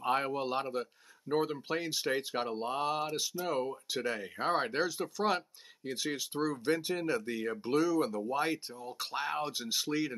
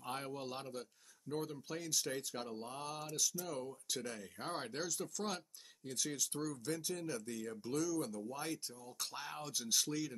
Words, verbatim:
Iowa, a lot of the northern plain states got a lot of snow today. All right, there's the front. You can see it's through Vinton, the blue and the white, all clouds and sleet and